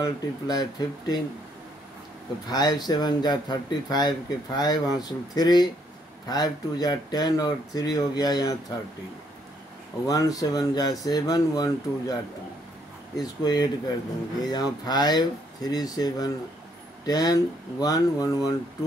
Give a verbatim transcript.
Multiply fifteen, तो five seven जा thirty five के फाइव हासिल थ्री, फाइव टू जा टेन और थ्री हो गया यहाँ थर्टी, वन सेवन जा सेवन, वन टू जा टू, इसको ऐड कर दूँगी। यहाँ five three seven ten, one one one two